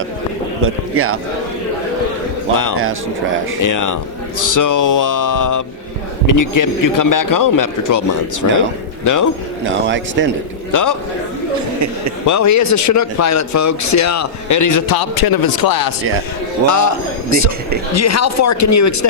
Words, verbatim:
but yeah, a lot wow. of ass and trash. Yeah. So, uh, and you get you come back home after twelve months, right? No. No? No, I extended. Oh. Well, he is a Chinook pilot, folks. Yeah, and he's a top ten of his class. Yeah. Well, uh, so, you, how far can you extend?